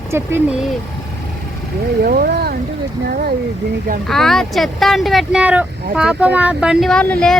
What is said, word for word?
చెప్పింది ఎవరో అంటు పెట్టినారో దీనికి చెత్త అంటు పెట్టినారు పాపం బండి వాళ్ళు లేరు.